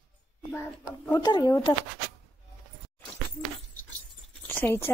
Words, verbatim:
उतर गए उतर सही।